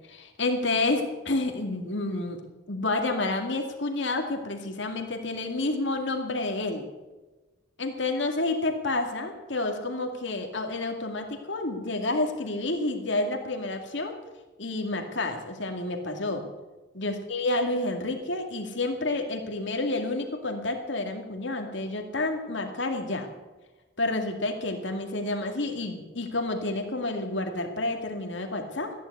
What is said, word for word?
Entonces, voy a llamar a mi excuñado que precisamente tiene el mismo nombre de él. Entonces, no sé si te pasa que vos como que en automático llegas a escribir y ya es la primera opción y marcas. O sea, a mí me pasó. Yo escribí a Luis Enrique y siempre el primero y el único contacto era mi cuñado. Entonces yo tan marcar y ya. Pero resulta que él también se llama así y, y como tiene como el guardar predeterminado de WhatsApp.